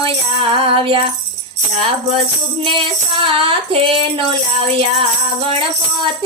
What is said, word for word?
આવ્યા, લાભ શુભને સાથે નો લાવ્યા ગણપતિ